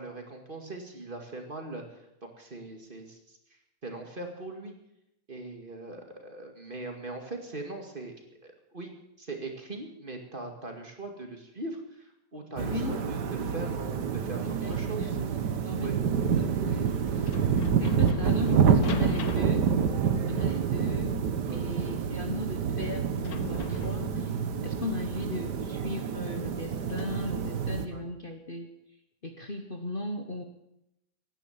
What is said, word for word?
le récompenser s'il a fait mal. Donc c'est c'est c'est l'enfer pour lui. Et euh, mais mais en fait c'est non, c'est euh, oui, c'est écrit, mais tu as le choix de le suivre ou tu as le choix Oui, de, de faire euh, de faire autre chose. exactement. Non, mais Oui. c'est un peu ça. Donc, je pense qu'on a les deux. On a les deux. Et également de faire le bon choix. Est-ce qu'on a envie de suivre le destin, le destin du monde qui a été écrit pour nous, ou